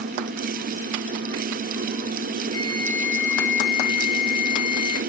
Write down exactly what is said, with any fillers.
(no speech)